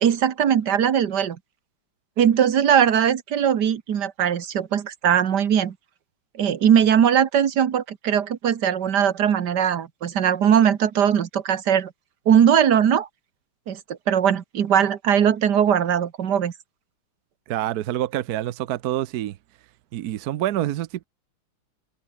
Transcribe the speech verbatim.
exactamente, habla del duelo. Entonces, la verdad es que lo vi y me pareció pues que estaba muy bien. Eh, y me llamó la atención porque creo que pues de alguna u otra manera, pues en algún momento a todos nos toca hacer un duelo, ¿no? Este, pero bueno, igual ahí lo tengo guardado, ¿cómo ves? Claro, es algo que al final nos toca a todos y, y, y son buenos esos tipos